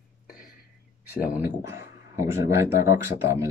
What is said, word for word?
Siellä on niinku, onko se vähintään kaksisataa